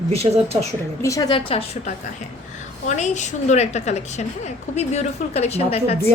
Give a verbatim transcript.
বিশ হাজার চারশো টাকা বিশ হাজার চারশো টাকা হ্যাঁ অনেক সুন্দর একটা কালেকশন হ্যাঁ খুবই বিউটিফুল কালেকশন দেখাচ্ছি